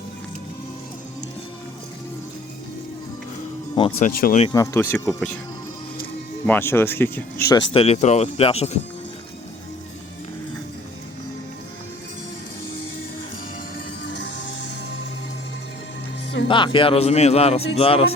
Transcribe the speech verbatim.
О, це чоловік на Втусі купить. Бачили скільки? шестилітрових пляшок. Так, я розумію, зараз, зараз